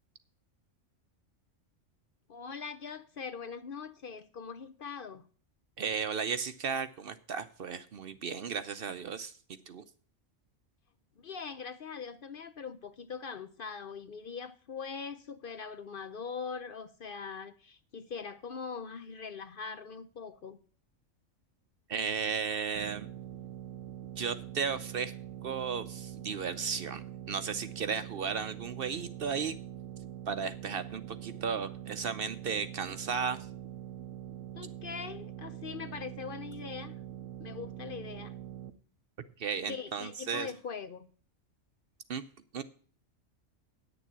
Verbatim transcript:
Hola, Jotzer, buenas noches, ¿cómo has estado? Eh, hola Jessica, ¿cómo estás? Pues muy bien, gracias a Dios. ¿Y tú? Bien, gracias a Dios también, pero un poquito cansada. Hoy mi día fue súper abrumador, o sea, quisiera como ay, relajarme un poco. Eh, yo te ofrezco diversión. No sé si quieres jugar a algún jueguito ahí para despejarte un poquito esa mente cansada. Ok, así me parece buena idea, me gusta la idea. Ok, ¿Qué, qué tipo de entonces, juego? un- un-